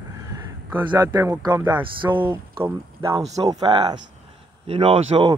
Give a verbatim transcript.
because that thing will come down so come down so fast, you know. So